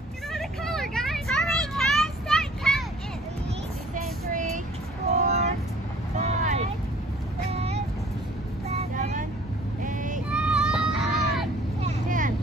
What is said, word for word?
Get out of color, guys. All right, guys, start counting. Say three, four, five, six, seven, eight, nine, ten.